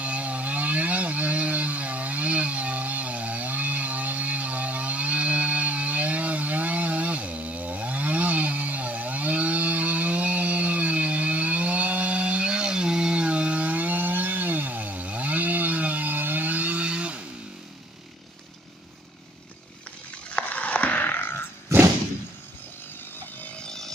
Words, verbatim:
(no speech)